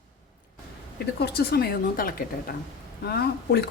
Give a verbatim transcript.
ഇത് കുറച്ച് സമയമൊന്നും തിളക്കട്ടെ കേട്ടോ. ആ പുളി